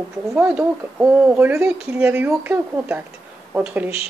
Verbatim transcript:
Au pourvoi, donc, on relevait qu'il n'y avait eu aucun contact entre les chiens